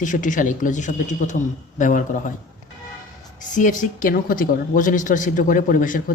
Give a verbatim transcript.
তেষট্টি সালে ইকোলজি শব্দটি প্রথম ব্যবহার করা হয়। সিএফসি কেন ক্ষতিকর? ওজোন স্তর ছিদ্র করে পরিবেশের ক্ষতি